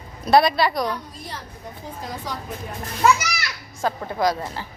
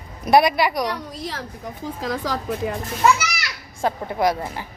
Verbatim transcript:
দাদাকে ডাকো। চটপটে পাওয়া যায় না।